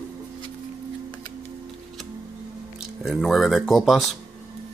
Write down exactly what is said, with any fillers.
El nueve de copas.